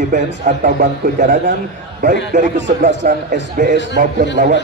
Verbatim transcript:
defense atau bangku cadangan baik dari kesebelasan S B S maupun lawan